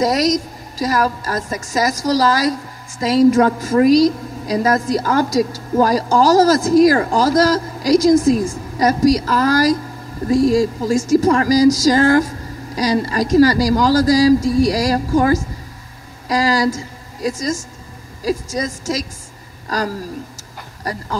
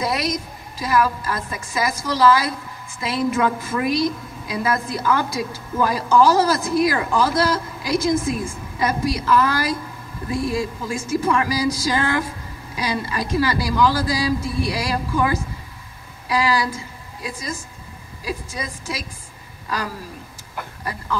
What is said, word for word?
stay, to have a successful life, staying drug-free, and that's the object why all of us here, all the agencies, F B I, the police department, sheriff, and I cannot name all of them, D E A, of course, and it's just, it just takes um, an